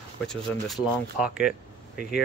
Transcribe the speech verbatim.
which was in this long pocket right here.